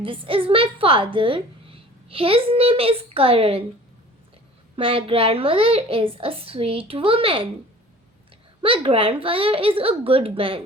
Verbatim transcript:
This is my father. His name is Karan. My grandmother is a sweet woman. My grandfather is a good man.